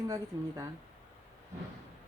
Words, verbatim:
생각이 듭니다.